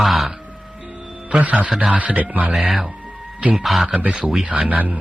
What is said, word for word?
ว่าพระศาสดาเสด็จมาแล้วจึงพากันไปสู่วิหารนั้น